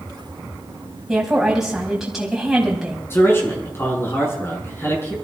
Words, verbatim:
Therefore, I decided to take a hand in things. Sir Richmond, upon the hearthrug, had a